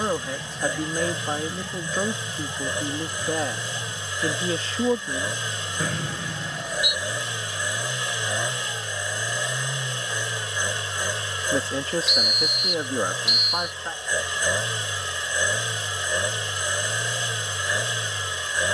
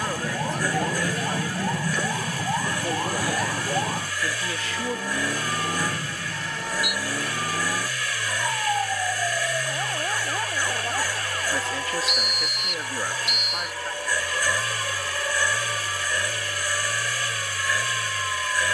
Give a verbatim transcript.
had remained silent and both people feeling bad, then he assured me with interest in the history of Europe in five factors.